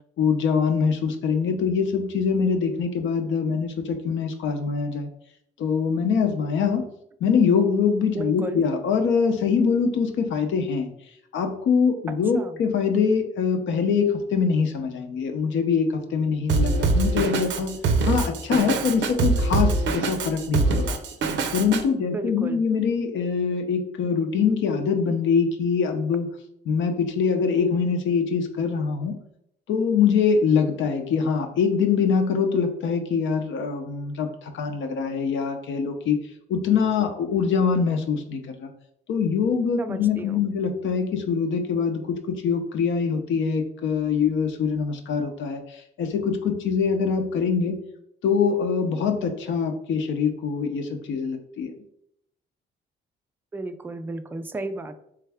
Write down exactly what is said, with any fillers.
ऊर्जावान महसूस करेंगे। तो ये सब चीज़ें मेरे देखने के बाद मैंने सोचा क्यों ना इसको आज़माया जाए। तो मैंने आज़माया, मैंने योग-वोग भी चालू बिल्कुल। किया और सही बोलूँ तो उसके फ़ायदे हैं। आपको योग अच्छा। के फ़ायदे अ, पहले एक हफ़्ते में नहीं समझ आएँगे। मुझे भी एक हफ़्ते में नहीं लग रहा था। मुझे लग रहा था हाँ, अच्छा है पर इससे कोई ख़ास ऐसा फ़र्क नहीं पड़ रहा। परंतु जैसे ही बिल्कुल। ये मेरे अ, एक रूटीन की आदत बन गई कि अब मैं पिछले अगर एक महीने से ये चीज़ कर रहा हूँ, तो मुझे लगता है कि हाँ, एक दिन भी ना करो तो लगता है कि यार अ, मतलब थकान लग रहा है या कह लो कि उतना ऊ ऊर्जावान महसूस नहीं कर रहा। तो योग कहीं न समझती कहीं हूँ। मुझे लगता है कि सूर्योदय के बाद कुछ-कुछ योग क्रियाएँ होती है, एक य सूर्य नमस्कार होता है। ऐसे कुछ-कुछ चीज़ें अगर आप करेंगे, तो अ, बहुत अच्छा आपके शरीर को ये सब चीज़ें लगती है। बिल्कुल, बिल्कुल, सही बात।